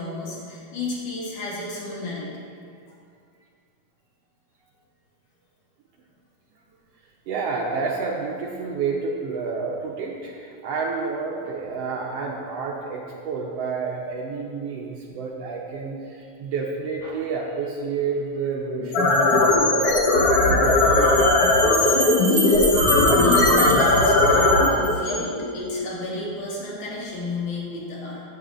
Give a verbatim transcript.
purpose. Each piece has its own merit. Yeah, that's a beautiful way to uh, put it. I'm not uh, an art expert by any means, but I can definitely appreciate the notion of creativity. Even while an expert, you feel it. It's a very personal connection you make with the art.